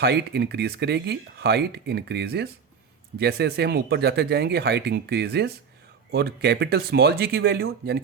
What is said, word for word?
Height increase करेगी, height increases. जैसे जैसे हम ऊपर जाते जाएंगे हाइट इंक्रीजेस, और कैपिटल स्मॉल जी की वैल्यू यानी